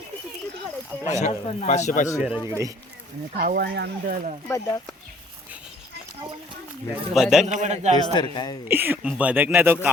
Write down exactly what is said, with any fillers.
पाचशे पाचशे तिकडे खाऊ आणि आणून ठेवायला बदक बदक काय बदक नाही तो